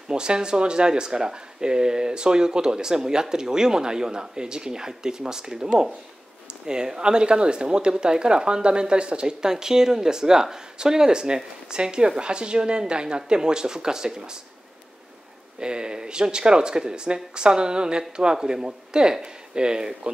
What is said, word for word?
もう戦争の時代ですから、えー、そういうことをですねもうやってる余裕もないような時期に入っていきますけれども、えー、アメリカのですね表舞台からファンダメンタリストたちは一旦消えるんですが、それがですねせんきゅうひゃくはちじゅうねんだいになってもう一度復活してきます。えー、非常に力をつけてですね草の根のネットワークでもって、えー、この